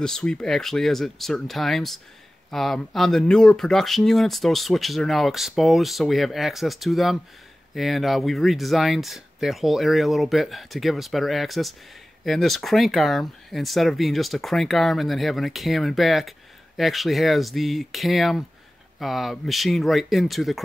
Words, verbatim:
the sweep actually is at certain times. Um, on the newer production units, those switches are now exposed, so we have access to them. And uh, we've redesigned that whole area a little bit to give us better access. And this crank arm, instead of being just a crank arm and then having a cam and back, actually has the cam uh, machined right into the crank